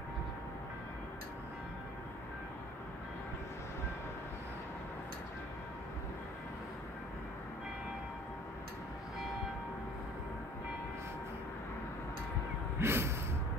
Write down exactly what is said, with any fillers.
(no speech)